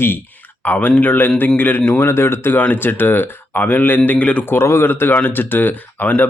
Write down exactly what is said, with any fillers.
അവനിലുള്ള എന്തെങ്കിലും ഒരു ന്യൂനത എടുത്ത് കാണിച്ചിട്ട് അവനിലുള്ള എന്തെങ്കിലും ഒരു കുറവ് എടുത്ത് കാണിച്ചിട്ട് അവൻ്റെ